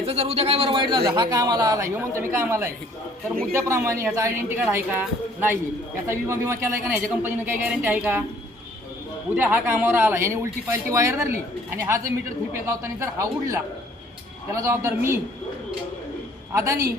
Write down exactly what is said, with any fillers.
जर उद्या काय बरं वाईट झालं, हा कामाला आला, ह्यो म्हणतो मी कामाला आहे, तर मुद्द्याप्रमाणे ह्याचा आयडेंटिटी कार्ड आहे का नाही, याचा विमा विमा केलाय का नाही, ह्याच्या कंपनीने काही गॅरंटी आहे का. उद्या हा कामावर आला, याने उलटी पालटी वायर धरली आणि हा जर मीटर थ्री फेज लावताना जर हा उडला, त्याला जबाबदार मी, अदानी.